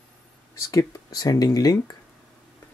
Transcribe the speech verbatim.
Skip sending link.